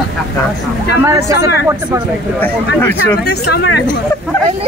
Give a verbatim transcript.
আমার যেটা করতে পারবো আমাদের সামার এখন